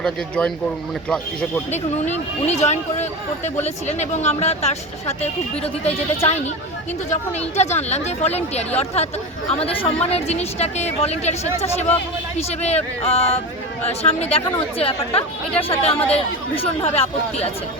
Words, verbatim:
আপনাকে জয়েন করুন মানে ক্লাস কিসে করতে? দেখুন উনি উনি জয়েন করে করতে বলেছিলেন এবং আমরা তার সাথে খুব বিরোধিতায় যেতে চাইনি, কিন্তু যখন এইটা জানলাম যে ভলেন্টিয়ারি অর্থাৎ আমাদের সম্মানের জিনিসটাকে ভলেন্টিয়ারি স্বেচ্ছাসেবক হিসেবে সামনে দেখানো হচ্ছে ব্যাপারটা, এটার সাথে আমাদের ভীষণভাবে আপত্তি আছে।